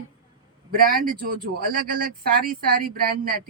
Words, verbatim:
brand જોજો, અલગ અલગ સારી સારી બ્રાન્ડના